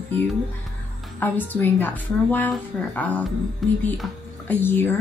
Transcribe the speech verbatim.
view. I was doing that for a while, for um, maybe a, a year.